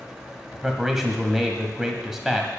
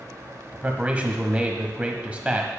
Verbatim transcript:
preparations were made with great dispatch,